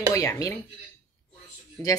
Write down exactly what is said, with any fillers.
Tengo ya, miren. Ya